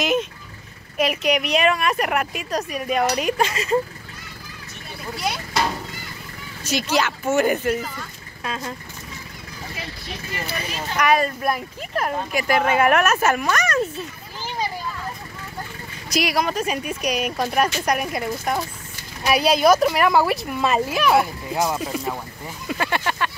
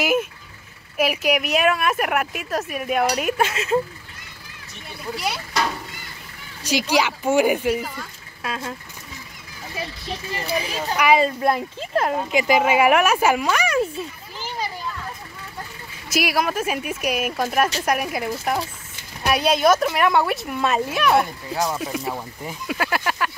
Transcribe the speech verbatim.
El que vieron hace ratitos y el de ahorita. Chiqui, apúrese, dice. Ajá. Al blanquito, al que te regaló las almohadas. Sí, me regaló las almohadas. Chiqui, ¿cómo te sentís que encontraste a alguien que le gustaba? Ahí hay otro, mira, Mawich maleado. Le pegaba, pero me aguanté.